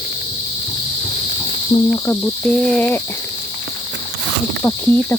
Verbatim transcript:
Mga kabuti, magpakita